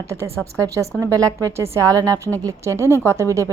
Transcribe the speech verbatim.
అట్లయితే సబ్స్క్రైబ్ చేసుకుని bell activate చేసి ఆల్ అనే ఆప్షన్ క్లిక్ చేయండి. నేను కొత్త వీడియో